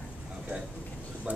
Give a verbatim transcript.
Okay.